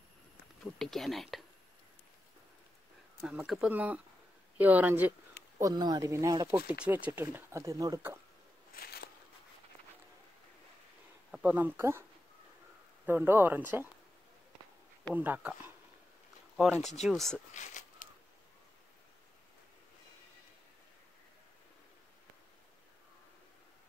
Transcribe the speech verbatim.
പൊട്ടിക്കാനായിട്ട്. നമുക്കിപ്പോൾ ഒന്ന് ഈ ഓറഞ്ച് ഒന്ന് മതി, പിന്നെ അവിടെ പൊട്ടിച്ച് വെച്ചിട്ടുണ്ട്, അതിൽ നിന്ന് എടുക്കാം. അപ്പോൾ നമുക്ക് ഇതുകൊണ്ട് ഓറഞ്ച് ഉണ്ടാക്കാം, ഓറഞ്ച് ജ്യൂസ്.